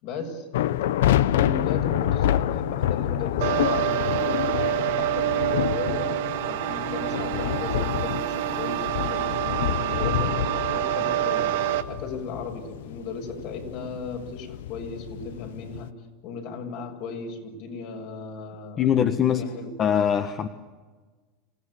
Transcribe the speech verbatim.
بس دلوقتي كنت صاحب واحدة المدرسين هكذا في العربي كان في المدرسة بتاعتنا بتشرح كويس وبنفهم منها وبنتعامل معاها كويس والدنيا في مدرسين والدنيا مثلا حلوة. آه،